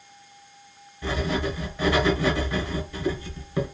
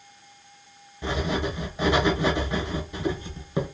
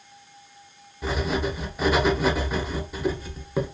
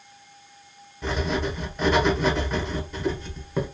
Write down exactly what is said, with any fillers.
(no speech)